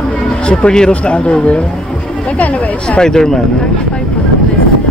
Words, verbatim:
Superheroes na underwear. Magkano ba isa? Spider-Man.